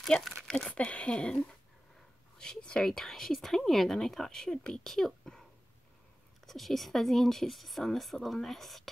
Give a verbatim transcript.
Yep, it's the hen. She's very tiny. She's tinier than I thought she would be. Cute. So she's fuzzy and she's just on this little nest.